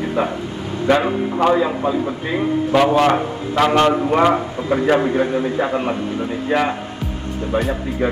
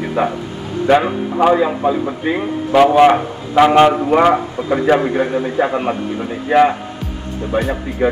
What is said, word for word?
kita. Dan hal yang paling penting bahwa tanggal dua pekerja migran Indonesia akan masuk Indonesia sebanyak tiga